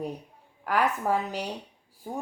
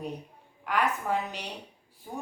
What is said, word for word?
आसमान में